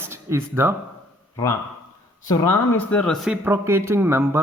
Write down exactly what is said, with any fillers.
is the RAM. So RAM is the reciprocating member